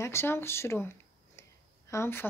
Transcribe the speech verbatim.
یک شام شروع هم